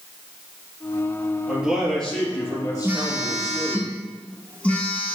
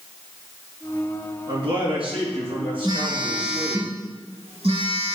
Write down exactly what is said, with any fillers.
I'm glad I saved you from that scoundrel's slave.